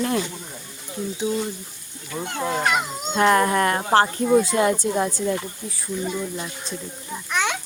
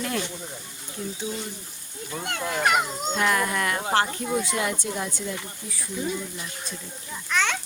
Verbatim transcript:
হ্যাঁ কিন্তু হ্যাঁ হ্যাঁ পাখি বসে আছে গাছে, দেখো কি সুন্দর লাগছে দেখতে।